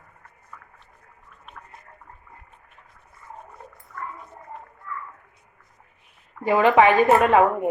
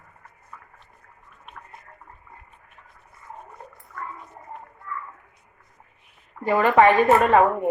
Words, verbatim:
जेवढं पाहिजे तेवढं लावून घे.